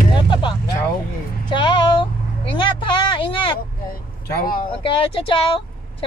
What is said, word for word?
Ito ba? Ciao. Ciao. Ingat ha, ingat. Okay. Ciao. Okay, ciao ciao.